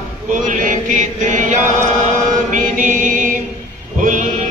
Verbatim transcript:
Pulkit Yamini